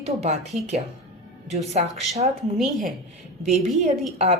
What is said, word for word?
तो बात ही क्या, जो साक्षात मुनि हैं वे भी यदि आप